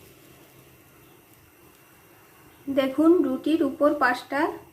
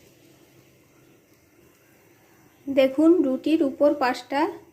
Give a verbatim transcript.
দেখুন রুটির উপর পাশটা